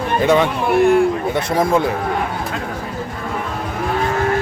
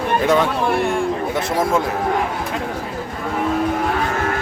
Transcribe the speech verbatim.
এটা এটা সমান বলে।